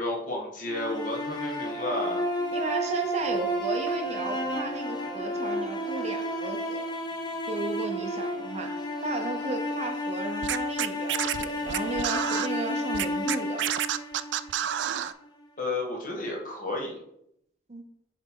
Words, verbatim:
要逛街，我完全没明白。因为它山下有河，因为你要跨那个河桥，你要渡两个河。就如果你想的话，它好像可以跨河，然后到另一边去，然后那个那个要上轮渡的。呃，我觉得也可以。嗯。